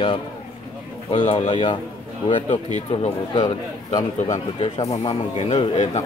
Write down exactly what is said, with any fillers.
Ya, hola hola ya, gue tuh gitu loh, gue dalam tuh bantu desa, mama menggini enak.